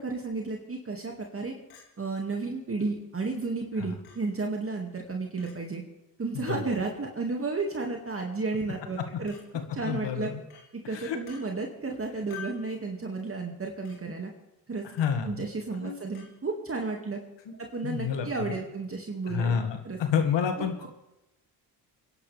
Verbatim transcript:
प्रकारे सांगितलं की कशा प्रकारे अ, नवीन पिढी आणि जुनी पिढी हां. यांच्यामधलं अंतर कमी केलं पाहिजे. तुमचा हा बरोबर. घरातला अनुभवही छान होता आजी आणि नातवाचा. खरंच खूप छान वाटलं, बरोबर. की कसं तुम्ही मदत करता त्या दोघांनाही त्यांच्यामधलं अंतर कमी करायला. खरंच हां. तुमच्याशी संवाद साधून खूप छान वाटलं. मला पुन्हा मला नक्की पण. आवडेल तुमच्याशी बोलायला. हां. खरंच मला खूप पण खूप